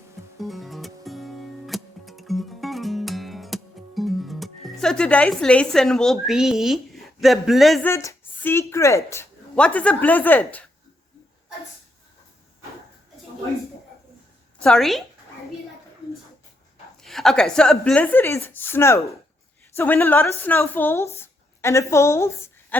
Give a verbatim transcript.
So today's lesson will be the blizzard secret. What is a blizzard? It's, it's an insect. Sorry? Okay, so a blizzard is snow. So when a lot of snow falls, and it falls, and